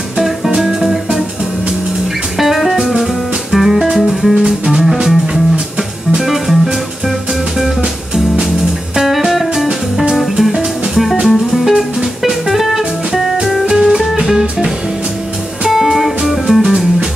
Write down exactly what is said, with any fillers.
(no speech)